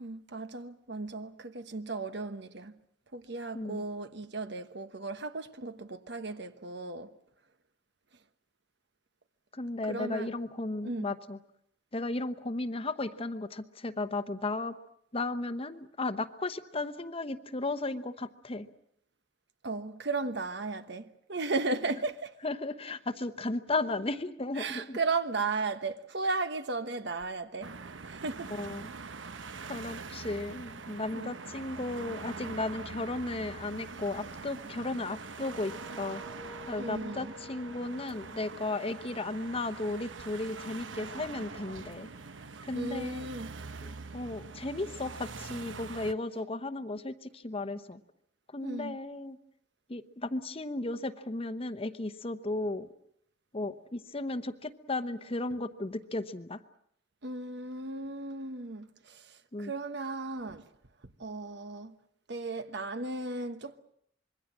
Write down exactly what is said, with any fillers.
음, 맞아. 완전. 그게 진짜 어려운 일이야. 음, 포기하고, 이겨내고, 그걸 하고 싶은 것도 못하게 되고, 근데 내가 그러면, 이런 고, 음, 맞아. 내가 이런 고민을 하고 있다는 것 자체가 나도 나, 낳으면은, 아, 낳고 싶다는 생각이 들어서인 것 같아. 어, 그럼 나아야 돼. 아주 간단하네. 그럼 나아야 돼. 후회하기 전에 나아야 돼. 어, 그렇지. 남자친구, 아직 나는 결혼을 안 했고, 앞두, 결혼을 앞두고 있어. 어, 음, 남자친구는 내가 아기를 안 낳아도 우리 둘이 재밌게 살면 된대. 근데, 음, 어, 재밌어. 같이 뭔가 이거저거 하는 거, 솔직히 말해서. 음, 근데, 이 남친 요새 보면은 아기 있어도, 어, 있으면 좋겠다는 그런 것도 느껴진다. 음. 음, 그러면, 어, 내, 나는